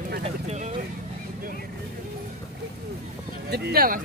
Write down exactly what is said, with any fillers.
Jeda Mas.